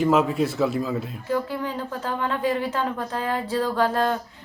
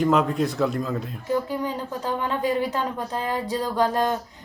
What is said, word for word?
ਮਾਫੀ ਕਿਸ ਗੱਲ ਦੀ ਮੰਗਦੇ ਆ? ਕਿਉਂਕਿ ਮੈਨੂੰ ਪਤਾ ਵਾ ਨਾ, ਫਿਰ ਵੀ ਤੁਹਾਨੂੰ ਪਤਾ ਆ ਜਦੋਂ ਗੱਲ